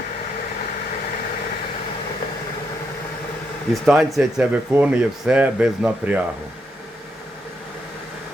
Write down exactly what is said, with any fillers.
І станція ця виконує все без напрягу.